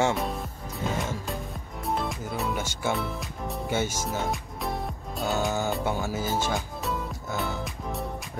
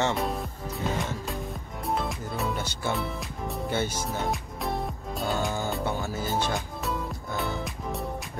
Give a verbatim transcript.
Yan. Mayroong dashcam guys na uh, pang ano yan siya. Uh,